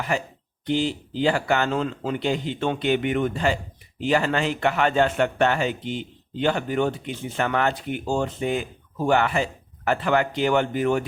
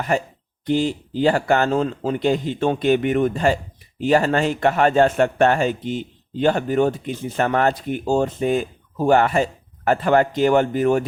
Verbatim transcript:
है कि यह कानून उनके हितों के विरुद्ध है। यह नहीं कहा जा सकता है कि यह विरोध किसी समाज की ओर से हुआ है अथवा केवल विरोधी